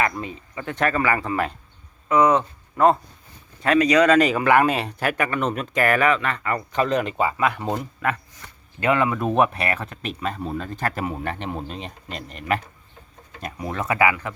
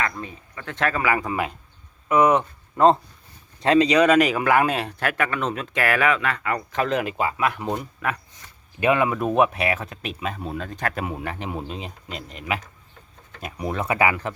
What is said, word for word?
อาจมีเราจะใช้กำลังทำไมเออเนาะใช้ไม่เยอะแล้วนี่กำลังเนี่ยใช้ตั้งกระหนุ่มจนแก่แล้วนะเอาเข้าเรื่องดีกว่ามาหมุนนะเดี๋ยวเรามาดูว่าแผลเขาจะติดไหมหมุนนะที่ชาติจะหมุนนะเนี่ยหมุนอย่างเงี้ยเนี่ยเห็นไหมเนี่ยหมุนแล้วก็ดันครับ